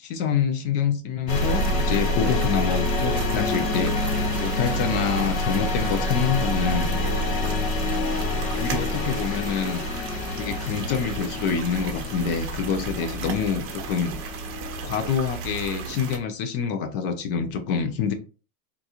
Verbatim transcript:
시선 신경 쓰면서 이제 보고서나 뭐 또 가질 때 그 글자나 잘못된 거 찾는 거는 이게 어떻게 보면은 되게 강점이 될 수도 있는 것 같은데 그것에 대해서 너무 조금 과도하게 신경을 쓰시는 것 같아서 지금 조금 힘든